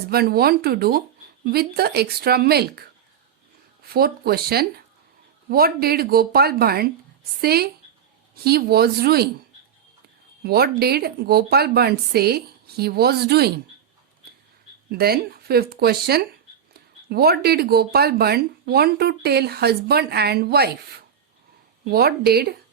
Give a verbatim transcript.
husband want to do with the extra milk? Fourth question. What did Gopal Bhand say he was doing? What did Gopal Bhand say he was doing? Then fifth question. What did Gopal Bhand want to tell husband and wife? What did